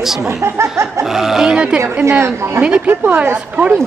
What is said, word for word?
X-Men. Uh, you know, the, and the, many people are supporting